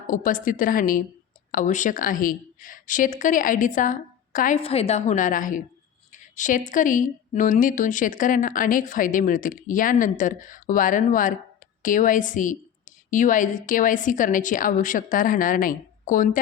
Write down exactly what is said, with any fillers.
उपस्थित राहणे आवश्यक आहे. शेतकरी आय डीचा काय फायदा होणार आहे? शेतकरी नोंदणीतून शेतकऱ्यांना अनेक फायदे मिळतील. यानंतर वारंवार के Y C you I K Y C करण्याची आवश्यकता राहणार नाही. कोणत्या